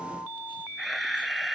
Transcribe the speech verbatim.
(no speech)